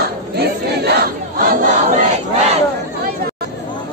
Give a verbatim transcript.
Bismillah, Allahu Akbar.